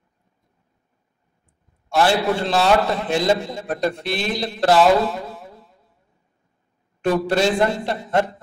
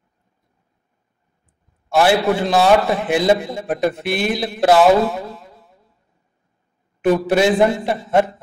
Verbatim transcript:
I could not help but feel proud to present her